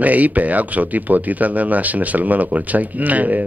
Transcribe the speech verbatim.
Ναι, είπε, άκουσα ο τύπο ότι ήταν ένα συναισθαλμένο κοριτσάκι. Ναι. Και